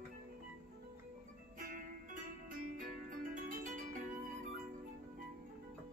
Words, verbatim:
(no speech)